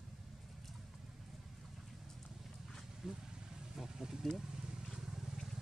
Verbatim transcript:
Oh, patut dia.